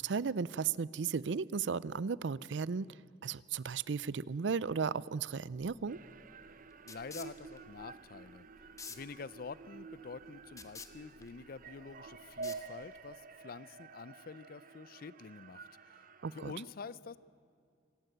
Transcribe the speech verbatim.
Vorteile, wenn fast nur diese wenigen Sorten angebaut werden? Also zum Beispiel für die Umwelt oder auch unsere Ernährung? Leider hat das auch Nachteile. Weniger Sorten bedeuten zum Beispiel weniger biologische Vielfalt, was Pflanzen anfälliger für Schädlinge macht. Oh Für Gott. uns heißt das